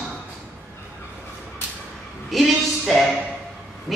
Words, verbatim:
Il is there